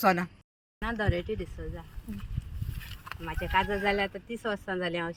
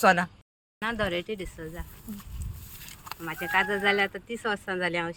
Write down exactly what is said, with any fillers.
चला ना दरेटी दिसत जा म्हाजे काजर जाल्यार आतां तीस वर्सां जालीं हांव